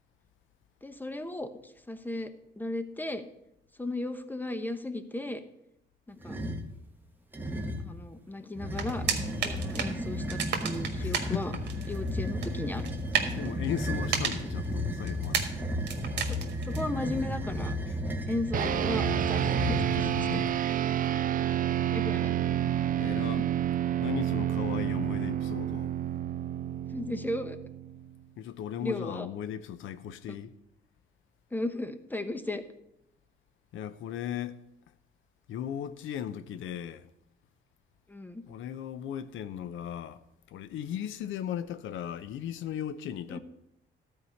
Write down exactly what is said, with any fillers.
でそれを着させられて、その洋服が嫌すぎてなんかあの泣きながら演奏したっていう記憶は幼稚園の時にある。演奏はしたんでちゃんと最後まで。そこは真面目だから演奏は何その可愛い思い出エピソードでしょ。ちょっと俺もじゃあ思い出エピソード対抗していい？うん、対抗して。いやこれ幼稚園の時で、うん、俺が覚えてんのが、俺イギリスで生まれたからイギリスの幼稚園にいた、うん